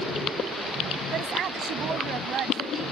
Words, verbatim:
But it's out the Shibuya Bridge.